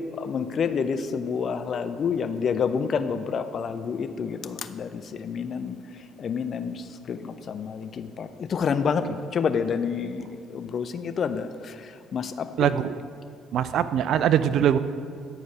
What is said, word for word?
meng-create jadi sebuah lagu yang dia gabungkan beberapa lagu itu gitu dari si Eminem, Eminem, Slipknot sama Linkin Park. Itu keren banget loh. Coba deh Dani browsing, itu ada mash up lagu. Mash up-nya ada judul lagu